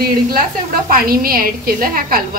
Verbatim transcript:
दीड ग्लास एवढं पाणी मी ऍड केलं ह्या कालवा